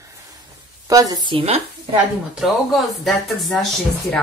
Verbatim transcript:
Pozdrav svima, radimo trougao, zadatak za šesti razred.